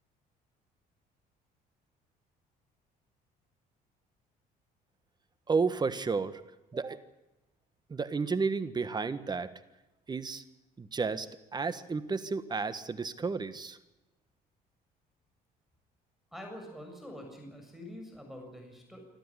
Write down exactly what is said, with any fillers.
Oh, for sure. The, the engineering behind that is just as impressive as the discoveries. I was also watching a series about the histo-